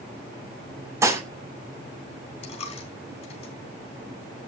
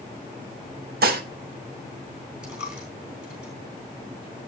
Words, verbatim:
(no speech)